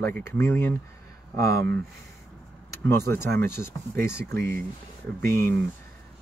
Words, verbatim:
like a chameleon. Um, most of the time it's just basically being